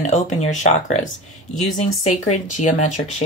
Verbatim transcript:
and open your chakras using sacred geometric shapes.